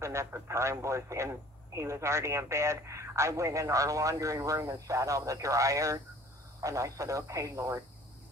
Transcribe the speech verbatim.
husband at the time was in, he was already in bed. I went in our laundry room and sat on the dryer, and I said, okay, Lord,